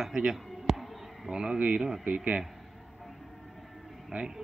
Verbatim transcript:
Thấy chưa? Bọn nó ghi rất là kỹ càng. Đấy.